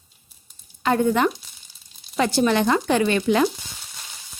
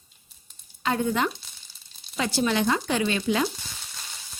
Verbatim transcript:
அடுத்ததான் பச்சை மிளகாய், கருவேப்பிலை,